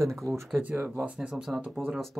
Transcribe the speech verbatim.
ten kľúč, keď vlastne som sa na to pozrel z